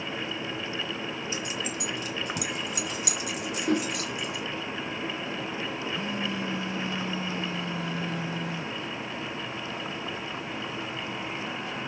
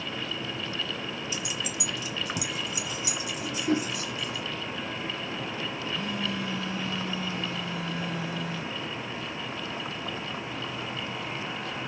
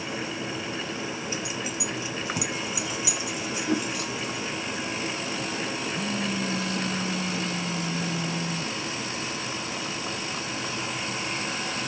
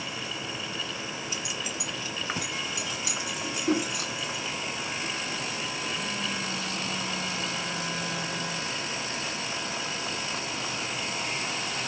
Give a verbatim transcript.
(no speech)